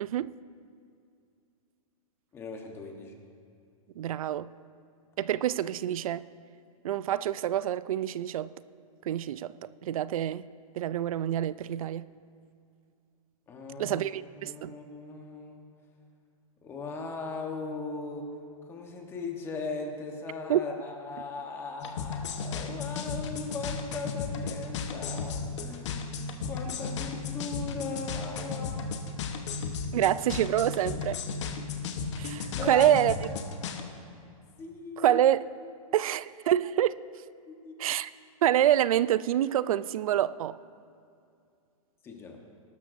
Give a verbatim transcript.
Mhm. millenovecentoquindici. Bravo. È per questo che si dice non faccio questa cosa dal quindici diciotto. quindici diciotto, le date della prima guerra mondiale per l'Italia. Lo sapevi questo? Mm, wow, come sei intelligente, Sara! Wow, quanta sapienza! Quanta cultura! Grazie, ci provo sempre. Qual è... Wow! Qual Sì! è... Qual è l'elemento chimico con simbolo O? Ossigeno.